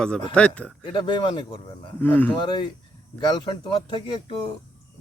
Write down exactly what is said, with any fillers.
যাবে, তাই তো? এটা বেইমানি করবে না। তোমার এই গার্লফ্রেন্ড তোমার থেকে একটু